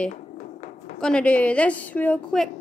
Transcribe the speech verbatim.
Gonna do this real quick.